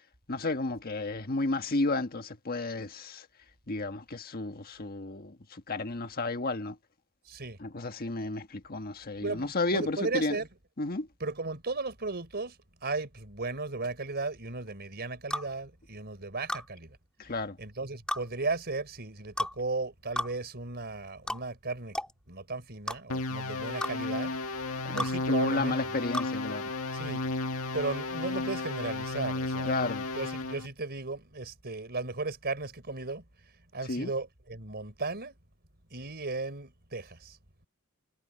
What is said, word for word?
no sé, como que es muy masiva, entonces pues digamos que su, su, su carne no sabe igual, ¿no? Sí. Una cosa así me, me explicó, no sé. Pero, yo no sabía, por eso quería... Ser, uh-huh. Pero como en todos los productos, hay pues, buenos de buena calidad y unos de mediana calidad y unos de baja calidad. Claro. Entonces, podría ser, si, si le tocó tal vez una, una carne no tan fina o no de buena calidad. Pues sí, tuvo la mala experiencia, claro. Sí, pero no lo puedes generalizar. O sea, claro. Yo, yo sí te digo, este, las mejores carnes que he comido han sí. sido en Montana y en Texas.